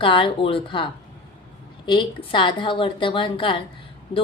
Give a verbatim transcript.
काळ ओळखा. एक साधा वर्तमान काळ